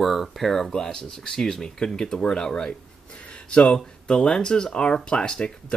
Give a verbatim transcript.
pair of glasses. Excuse me, couldn't get the word out right. So the lenses are plastic.